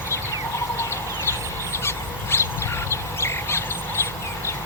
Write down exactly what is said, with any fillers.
(no speech)